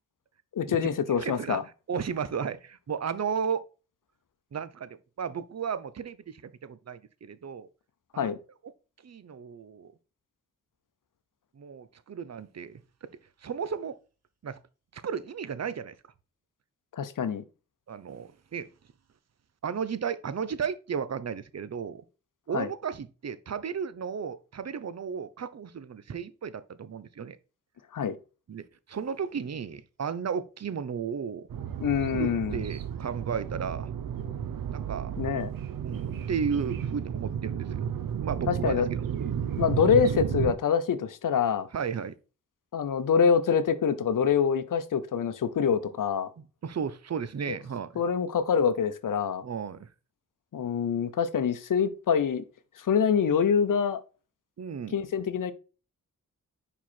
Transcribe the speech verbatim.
宇宙人説をしますか？をします。はい。もうあの、なんですかね、まあ僕はもうテレビでしか見たことないんですけれど、はい。大きいのをもう作るなんて、だってそもそもなんですか、作る意味がないじゃないですか。確かに。あの、ね、あの時代、あの時代ってわかんないですけれど、大はい。昔って食べるのを、食べるものを確保するので精一杯だったと思うんですよね。はい。で、その時にあんな大きいものをうー作るってん。考えたら、なんか、ねえ。うん、っていうふうに思ってるんですよ。まあ僕確かにだ、はですけど。まあ、奴隷説が正しいとしたら、はいはい。あの、奴隷を連れてくるとか、奴隷を生かしておくための食料とか、そう、そうですね。はい。それもかかるわけですから、はい。うーん、確かに精一杯、それなりに余裕が、うん。金銭的な